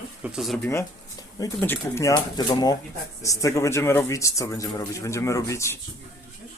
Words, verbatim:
To co zrobimy? No i tu będzie kuchnia, wiadomo. Z tego będziemy robić, co będziemy robić? Będziemy robić